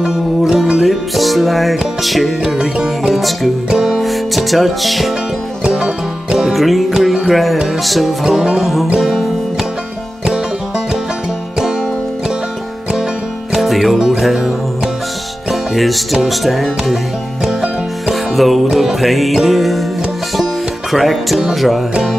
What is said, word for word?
Golden lips like cherry, it's good to touch the green, green grass of home. The old house is still standing, though the paint is cracked and dry.